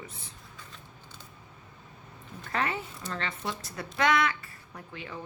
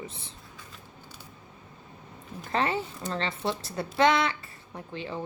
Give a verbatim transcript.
Okay, and we're going to flip to the back like we always